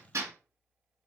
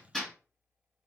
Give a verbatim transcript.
(no speech)